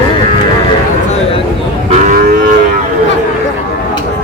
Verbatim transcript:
(no speech)